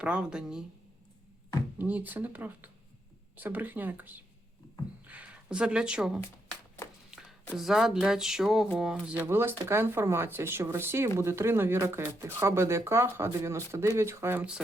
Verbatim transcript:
Правда, ні. Ні, це неправда. Це брехня якась. Задля чого? Задля чого з'явилась така інформація, що в Росії буде три нові ракети. Х Б Д К, Х дев'яносто дев'ять, Х М С.